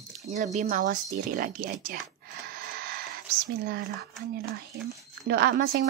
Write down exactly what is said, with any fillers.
lebih mawas diri lagi aja. Bismillahirrahmanirrahim. Doa masing-masing